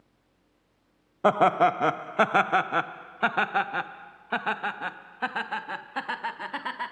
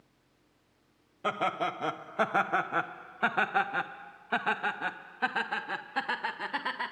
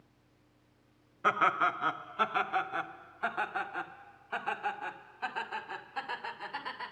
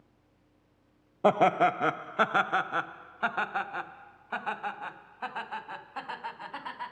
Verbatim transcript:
(no speech)